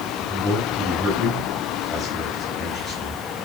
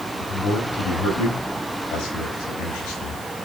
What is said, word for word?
Lord, can you hurt me? That's next. Interesting.